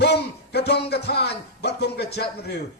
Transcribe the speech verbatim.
pum kadong katan bat pum kejat meru